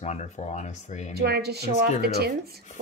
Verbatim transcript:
wonderful, honestly. And do you want to just show off the tins?